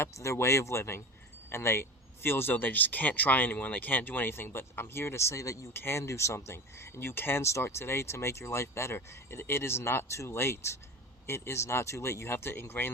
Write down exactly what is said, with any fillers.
accept their way of living, and they feel as though they just can't try anymore and they can't do anything. But I'm here to say that you can do something, and you can start today to make your life better. It, it is not too late. It is not too late. You have to ingrain